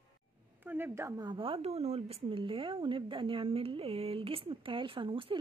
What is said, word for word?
ونبدأ مع بعض ونقول بسم الله ونبدأ نعمل الجسم بتاع الفانوس